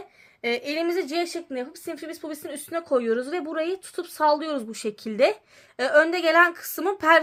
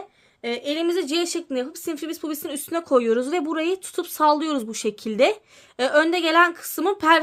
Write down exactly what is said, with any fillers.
e, elimizi C şeklinde yapıp simfibis pubis'in üstüne koyuyoruz ve burayı tutup sallıyoruz bu şekilde. E, önde gelen kısmı per